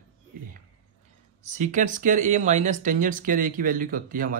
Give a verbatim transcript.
ए। Secant square ए minus tangent square ए की value क्या होती है हमारे